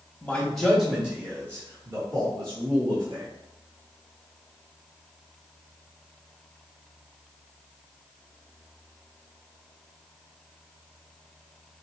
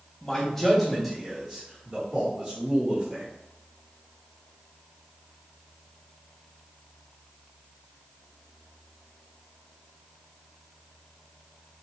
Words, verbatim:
My judgment is the faultless rule of things.